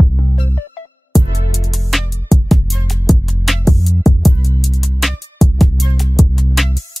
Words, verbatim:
(no speech)